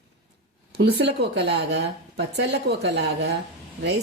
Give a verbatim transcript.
పులుసులకు ఒకలాగా, పచ్చళ్ళకు ఒకలాగా, రైస్